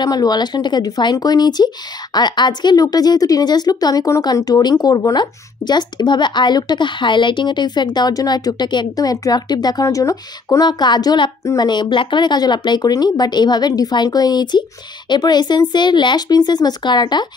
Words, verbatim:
আমার lower লাশখানটাকে refine করে নিয়েছি। আর আজকের লুকটা যেহেতু টিনেজার্স লুক, তো আমি কোনো কন্ট্রোলিং করব না, জাস্ট এভাবে আই লুকটাকে হাইলাইটিং একটা ইফেক্ট দেওয়ার জন্য আর টুকটাকে একদম অ্যাট্রাকটিভ দেখানোর জন্য কোনো কাজল মানে ব্ল্যাক কালারের কাজল অ্যাপ্লাই করিনি, বাট এইভাবে ডিফাইন করে নিয়েছি। এরপর এসেন্সের ল্যাশ প্রিন্সেস মাস্কারাটা